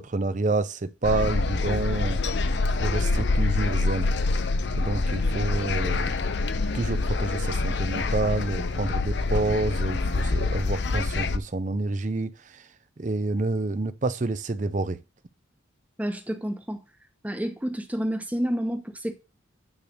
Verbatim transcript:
L'entrepreneuriat, c'est pas évident de rester toujours zen. Donc il faut euh, toujours protéger sa santé mentale, prendre des pauses, il faut avoir conscience de son énergie et ne, ne pas se laisser dévorer. Bah, je te comprends. Bah, écoute, je te remercie énormément pour ces